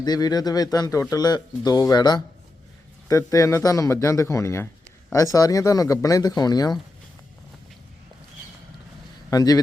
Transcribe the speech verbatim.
ਦੀ video ਦੇ ਵਿੱਚ ਤੁਹਾਨੂੰ ਟੋਟਲ ਦੋ ਵੈੜਾ ਤੇ ਤਿੰਨ ਤੁਹਾਨੂੰ ਮੱਝਾਂ ਦਿਖਾਉਣੀਆਂ। ਇਹ ਸਾਰੀਆਂ ਤੁਹਾਨੂੰ ਗੱਬਣਾ ਹੀ ਦਿਖਾਉਣੀਆਂ। ਹਾਂਜੀ।